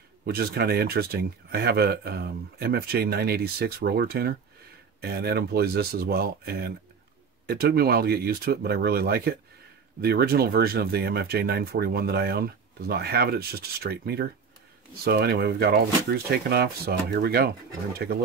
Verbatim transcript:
which is kind of interesting. I have a um, M F J nine eighty-six roller tuner, and it employs this as well. And it took me a while to get used to it, but I really like it. The original version of the M F J nine forty-one that I own does not have it. It's just a straight meter. So anyway, we've got all the screws taken off. So here we go. We're going to take a look.